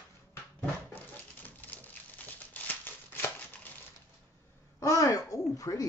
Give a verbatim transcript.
All right. Oh, pretty.